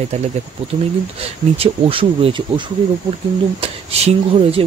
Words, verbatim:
তাহলে দেখো প্রথমে কিন্তু নিচে অসুর রয়েছে, অসুরের ওপর কিন্তু সিংহ রয়েছে।